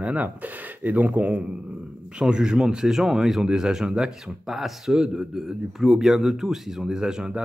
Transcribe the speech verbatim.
Et donc, on, sans jugement de ces gens, hein, ils ont des agendas qui ne sont pas ceux de, de, du plus haut bien de tous. Ils ont des agendas